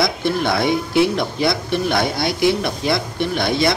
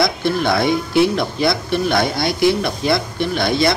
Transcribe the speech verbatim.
Giác kính lễ kiến độc giác, kính lễ ái kiến độc giác, kính lễ giác